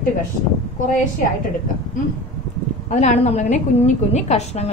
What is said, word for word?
എട്ട് കഷ്ണം കുറേശ്ശെ ആയിട്ട് എടുക്കാം. അതിനാണ് നമ്മളിങ്ങനെ കുഞ്ഞി കുഞ്ഞി കഷ്ണങ്ങൾ